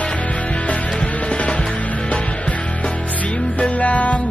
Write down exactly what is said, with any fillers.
Simple lang